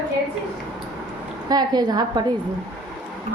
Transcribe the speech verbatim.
হ্যাঁ খেয়েছি, হাত পাঠিয়েছি।